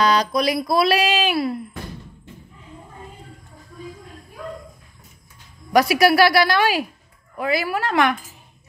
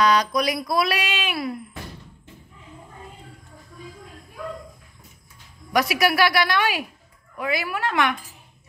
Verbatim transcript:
Ah, kuling-kuling. Basig kang gagana oy. Or imo na ma.